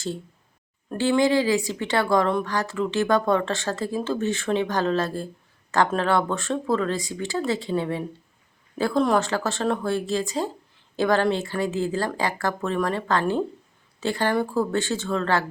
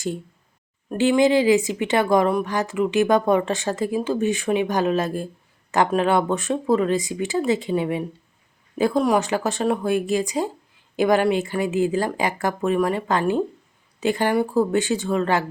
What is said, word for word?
ডিমের এই রেসিপিটা গরম ভাত, রুটি বা পরোটার সাথে কিন্তু ভীষণই ভালো লাগে। তা আপনারা অবশ্যই পুরো রেসিপিটা দেখে নেবেন। দেখুন মশলা কষানো হয়ে গিয়েছে। এবার আমি এখানে দিয়ে দিলাম এক কাপ পরিমাণে পানি। তো এখানে আমি খুব বেশি ঝোল রাখব